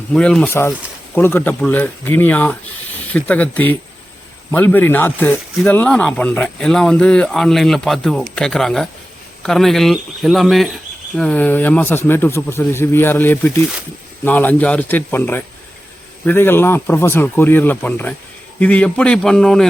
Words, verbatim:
முயல் மசால், கொழுக்கட்டை புல், Guinea, சித்தகத்தி, mulberry நாற்று இதெல்லாம் நான் பண்ணுறேன். எல்லாம் வந்து ஆன்லைனில் பார்த்து கேட்குறாங்க. கரணைகள் எல்லாமே MSS, Mettur super service, VRL, APD நாலு அஞ்சு ஆறு ஸ்டேட் பண்ணுறேன். விதைகள்லாம் ப்ரொஃபஷனல் கொரியரில் பண்ணுறேன். இது எப்படி பண்ணோன்னு